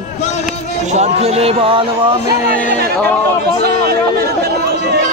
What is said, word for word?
shot खेले बाल हवा में और